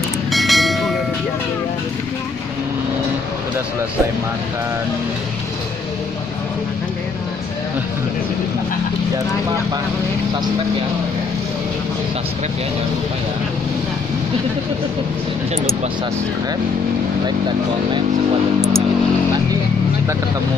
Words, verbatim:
Sudah selesai makan. Makan daerah. Jangan lupa apa? Subscribe ya. Subscribe ya, jangan lupa ya. Jangan lupa subscribe, like dan komen, support channel ini. Nanti kita ketemu